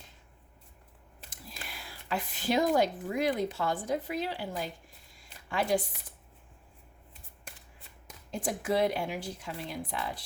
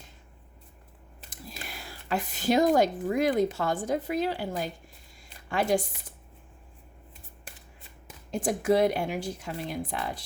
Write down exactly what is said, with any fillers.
I feel like really positive for you, and like I just, it's a good energy coming in, Sag.